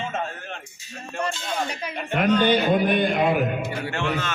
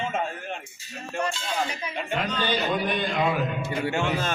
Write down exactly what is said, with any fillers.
രണ്ട് ഒന്ന് ആറ്